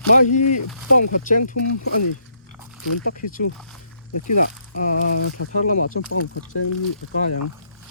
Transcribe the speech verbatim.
mai hi tong pha cheng thum ani tun tak hi chu kina a tha thar lama chang pang pha cheng ni ka yang